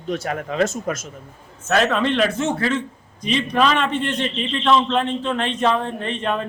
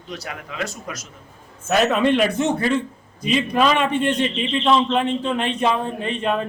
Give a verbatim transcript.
મુદ્દો ચાલે તો હવે શું કરશો તમે? સાહેબ અમે લડશું, ખેડૂત જે પ્લાન આપી દેશે ટીપી ટાઉન પ્લાનિંગ તો નહીં જ આવે નહીં જ આવે